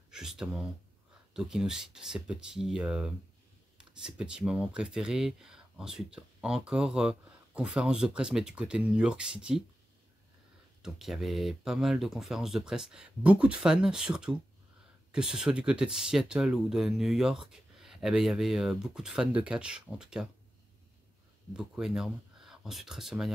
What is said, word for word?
justement. Donc il nous cite ses petits, euh, ses petits moments préférés. Ensuite, encore euh, conférence de presse, mais du côté de New York City. Donc il y avait pas mal de conférences de presse. Beaucoup de fans surtout. Que ce soit du côté de Seattle ou de New York. Eh ben, il y avait euh, beaucoup de fans de catch en tout cas. Beaucoup énorme. Ensuite, WrestleMania